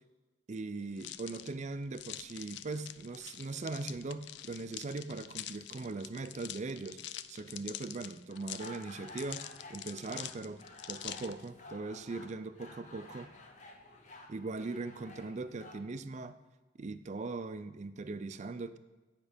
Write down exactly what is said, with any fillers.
y, o no tenían de por sí, pues no, no están haciendo lo necesario para cumplir como las metas de ellos. Hasta que un día, pues bueno, tomaron la iniciativa, empezaron, pero poco a poco, todo es ir yendo poco a poco, igual ir reencontrándote a ti misma y todo, in- interiorizándote.